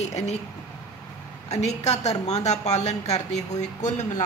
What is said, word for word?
ਅਨੇਕ ਅਨੇਕਾਂ ਧਰਮਾਂ ਦਾ ਪਾਲਣ ਕਰਦੇ ਹੋਏ ਕੁੱਲ ਮਿਲਾ